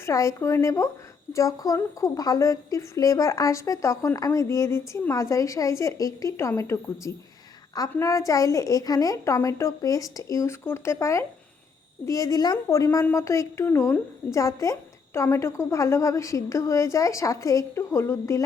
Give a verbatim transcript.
Fry করে নেব। যখন খুব ভালো একটি ফ্লেভার আসবে তখন আমি দিয়ে দিচ্ছি মাঝারি সাইজের একটি টমেটো কুচি। আপনারা চাইলে এখানে টমেটো পেস্ট ইউজ করতে পারেন। দিয়ে দিলাম পরিমাণ মতো একটু নুন, যাতে টমেটো খুব ভালোভাবে সিদ্ধ হয়ে যায়। সাথে একটু হলুদ দিলাম।